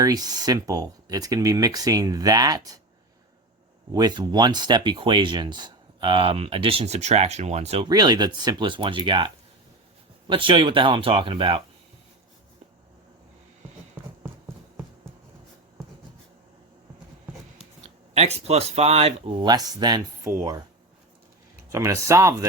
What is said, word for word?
very simple. It's going to be mixing that with one-step equations, um, addition, subtraction one. So really the simplest ones you got. Let's show you what the hell I'm talking about. X plus five less than four. So I'm going to solve this.